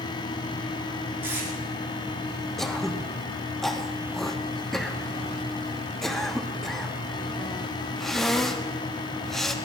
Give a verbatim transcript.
(no speech)